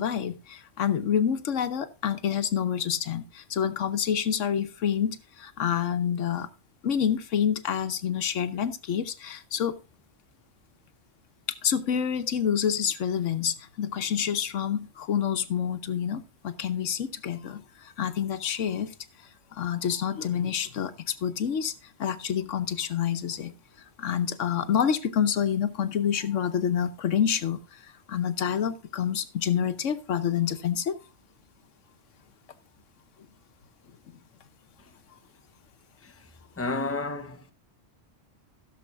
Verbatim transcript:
vibe, and remove the leather and it has nowhere to stand. So when conversations are reframed and uh, meaning framed as you know shared landscapes, so superiority loses its relevance and the question shifts from who knows more to you know what can we see together. And I think that shift uh, does not diminish the expertise, it actually contextualizes it. And uh, knowledge becomes a you know contribution rather than a credential, and the dialogue becomes generative rather than defensive. Uh,